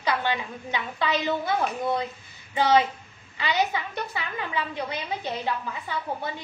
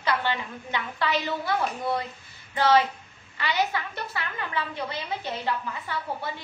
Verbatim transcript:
Cầm bài nặng, nặng tay luôn á mọi người. Rồi ai lấy sẵn chốt sắm năm mươi lăm giùm em á chị, đọc mã sau comment